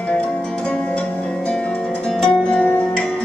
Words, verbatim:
(no speech)